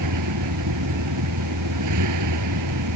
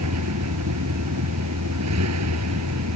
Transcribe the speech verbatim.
(no speech)